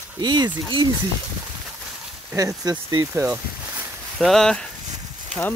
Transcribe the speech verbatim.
Easy, easy. It's a steep hill. Uh,